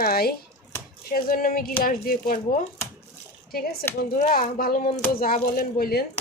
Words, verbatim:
নাই, সেজন্য আমি গিলাস দিয়ে করব। ঠিক আছে বন্ধুরা, ভালো মন্দ যা বলেন বললেন।